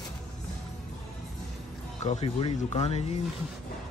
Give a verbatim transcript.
काफ़ी बड़ी दुकान है जी इनकी।